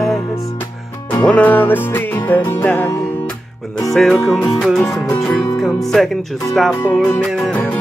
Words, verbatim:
I wanna honestly at night, when the sale comes first and the truth comes second, just stop for a minute and